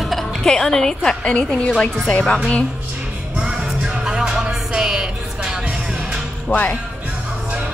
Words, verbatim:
Caitlin, any anything you'd like to say about me? I don't want to say it if it's going on the internet. Why?